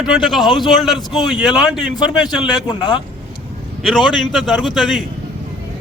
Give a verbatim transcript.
ఒక హౌస్ హోల్డర్స్కు ఎలాంటి ఇన్ఫర్మేషన్ లేకుండా ఈ రోడ్ ఇంత జరుగుతుంది.